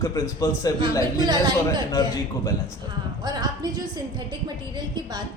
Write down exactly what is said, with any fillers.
के प्रिंसिपल्स से भी लाइवलीनेस और एनर्जी को बैलेंस करना। हाँ, और आपने जो सिंथेटिक मटेरियल की बात